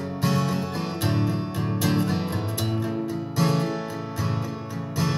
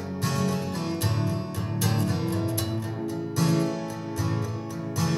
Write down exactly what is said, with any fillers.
(no speech)